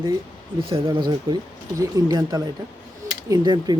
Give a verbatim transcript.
side আলোচনা করি যে ইন্ডিয়ান তালা, এটা ইন্ডিয়ান